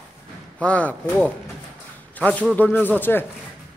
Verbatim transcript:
아, 보고 좌측으로 돌면서 째.